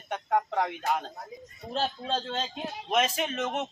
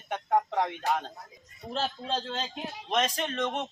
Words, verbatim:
तक का प्राविधान है। पूरा पूरा जो है कि वैसे लोगों